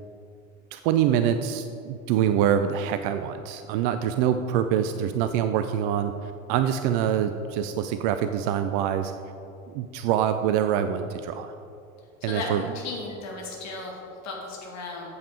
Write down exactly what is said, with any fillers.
twenty minutes doing wherever the heck I want. I'm not there's no purpose, there's nothing I'm working on. I'm just gonna just, let's say graphic design wise, draw whatever I want to draw. And So then that for routine, though, is still focused around